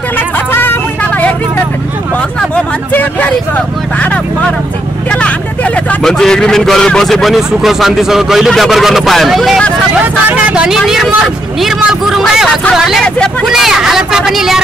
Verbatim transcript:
त्यसलाई छ महिनालाई एक दिन भङ्ग भयो भने चाहिँ फेरि भाडा फरक चाहिँ त्यसलाई हामीले त्यसले मान्छे एग्रिमेन्ट गरेर बसे पनि सुख शान्तिसँग कहिले व्यापार गर्न पाएन। धनी निर्मल निर्मल गुरुङलाई हजुरहरूले कुनै हालतमा पनि ल्याएर